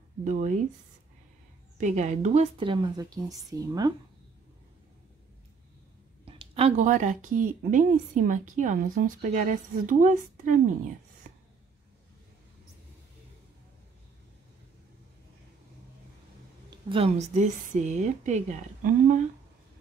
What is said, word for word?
dois, pegar duas tramas aqui em cima. Agora, aqui, bem em cima aqui, ó, nós vamos pegar essas duas traminhas. Vamos descer, pegar uma,